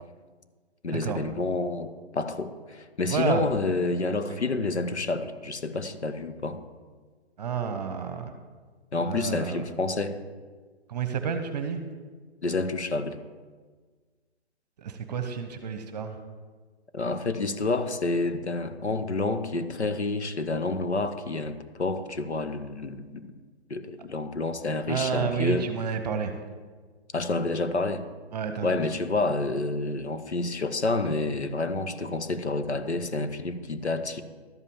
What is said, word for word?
Mais les D'accord. événements, pas trop. Mais Voilà. sinon, euh, il y a un autre film, Les Intouchables. Je sais pas si t'as vu ou pas. Ah. Et en plus, c'est un film Euh, français. comment il s'appelle, tu m'as dit? Les Intouchables. C'est quoi ce film? C'est quoi l'histoire? En fait, l'histoire, c'est d'un homme blanc qui est très riche et d'un homme noir qui est un peu pauvre. Tu vois, le, le- le- l'homme blanc, c'est un riche, un Ah oui, tu m'en vieux. avais parlé. Ah, je t'en avais déjà parlé. Ouais, t'en Ouais, avais- mais tu vois, euh, on finit sur ça, mais vraiment, je te conseille de le regarder. C'est un film qui date